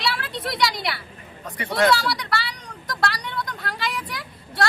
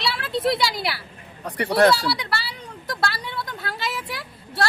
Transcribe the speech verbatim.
আমরা কিছুই জানি না। আজকে কোথায় আছেন? আমাদের বান তো বানের মতন ভাঙাই আছে।